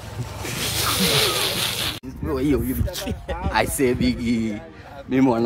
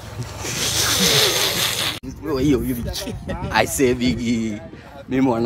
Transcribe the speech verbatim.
Yo, yo, I say Biggie. Me more